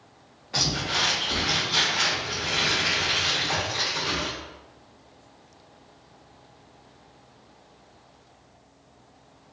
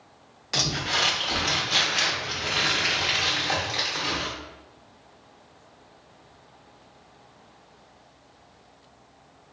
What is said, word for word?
(no speech)